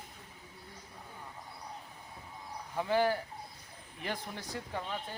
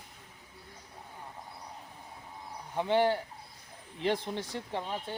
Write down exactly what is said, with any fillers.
हमें ये सुनिश्चित करना चाहिए